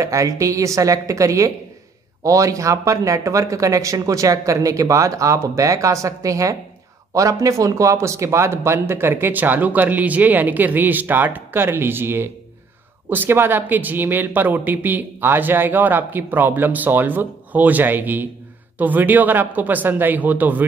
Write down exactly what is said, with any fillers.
L T E select करिए और यहाँ पर नेटवर्क कनेक्शन को चेक करने के बाद आप बैक आ सकते हैं और अपने फ़ोन को आप उसके बाद बंद करके चालू कर लीजिए, यानी कि रीस्टार्ट कर लीजिए। उसके बाद आपके जीमेल पर ओटीपी आ जाएगा और आपकी प्रॉब्लम सॉल्व हो जाएगी। तो वीडियो अगर आपको पसंद आई हो तो